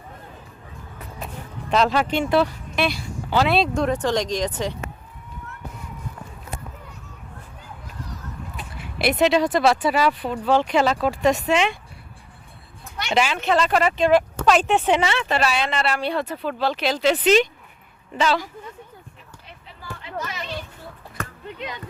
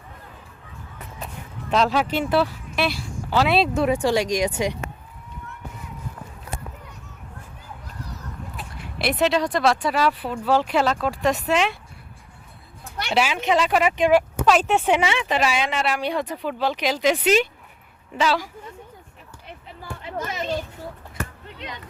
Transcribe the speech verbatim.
তালহা কিন্তু অনেক দূরে চলে গিয়েছে। এই সাইডে হচ্ছে বাচ্চারা ফুটবল খেলা করতেছে। রায়ান খেলা করার কেউ পাইতেছে না, তো রায়ান আর আমি হচ্ছে ফুটবল খেলতেছি। দাও